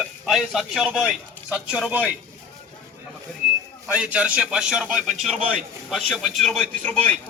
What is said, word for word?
आई सातशे रुपये सातशे रुपये आई चारशे पाचशे रुपये पंचवीस रुपये पाचशे पंचवीस रुपये तीस रुपये